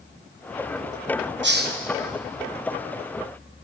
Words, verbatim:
(no speech)